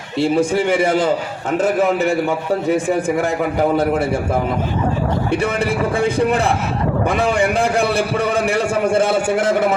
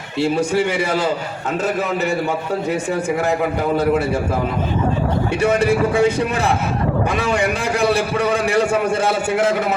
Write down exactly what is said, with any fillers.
ఈ ముస్లిం ఏరియాలో under ground అనేది మొత్తం చేసాం సింగరాయకొండ టౌన్ అని కూడా నేను చెప్తా ఉన్నాం. ఇటువంటిది ఇంకొక విషయం కూడా, మనం ఎండాకాలంలో ఎప్పుడు కూడా నీళ్ళ సమస్య రాల సింగరాయకొండ